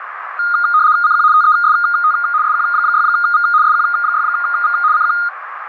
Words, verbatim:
(no speech)